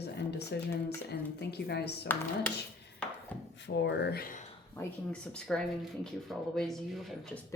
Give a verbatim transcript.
and decisions. And thank you guys so much for liking, subscribing. Thank you for all the ways you have just